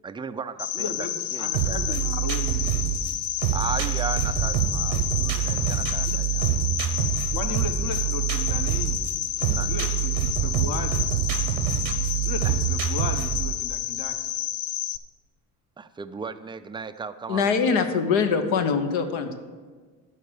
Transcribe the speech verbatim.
Lakini nilikuwa na kampeni za kijeni sasa. Haya na kazi maarufu na na Tanzania. Kwani yule yule ndio tindani? Na yule Februari. Yule Februari ndio kindakindaki. Ah, Februari naye naye kama na yeye na Februari ndio kwa anaongea kwanza.